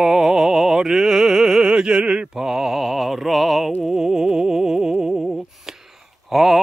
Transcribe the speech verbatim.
바르길 바라오.